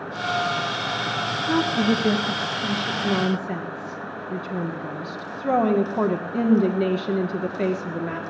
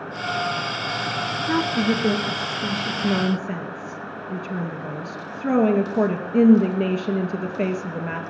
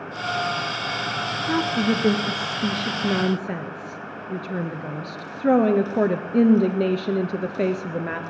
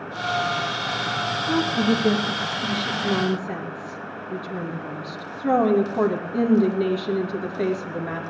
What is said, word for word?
How do you think suspicious nonsense, returned the ghost, throwing a quart of indignation into the face of the master.